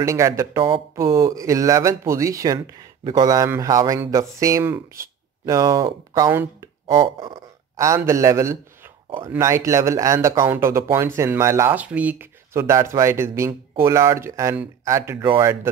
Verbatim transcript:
holding at the top uh, eleventh position because I'm having the same uh, count or, and the level, night level and the count of the points in my last week. So that's why it is being collage and at a draw at the